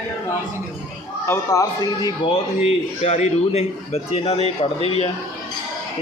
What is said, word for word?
ਅਵਤਾਰ ਸਿੰਘ ਜੀ ਬਹੁਤ ਹੀ ਪਿਆਰੀ ਰੂਹ ਨੇ, ਬੱਚੇ ਇਹਨਾਂ ਦੇ ਪੜ੍ਹਦੇ ਵੀ ਆ।